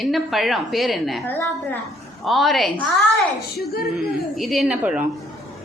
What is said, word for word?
என்ன பழம் பேர் என்ன? ஆரஞ்சு. சுகர். இது என்ன பழம்?